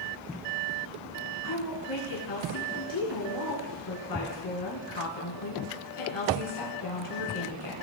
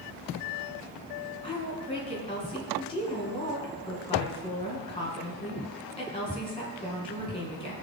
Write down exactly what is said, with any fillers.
I won't break it, Elsie. Dina won't, replied Flora confidently, and Elsie sat down to her game again.